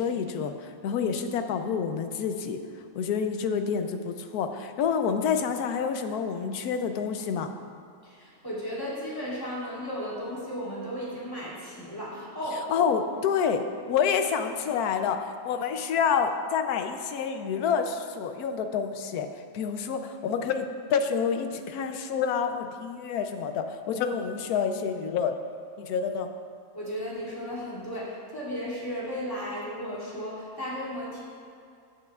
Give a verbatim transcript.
一折，然后也是在保护我们自己。我觉得这个点子不错。然后我们再想想还有什么我们缺的东西吗？我觉得基本上能有的东西我们都已经买齐了。哦哦，对，我也想起来了，我们需要再买一些娱乐所用的东西，比如说我们可以的时候一起看书啦，或听音乐什么的。我觉得我们需要一些娱乐，你觉得呢？我觉得你说的很对，特别是未来如果说大规模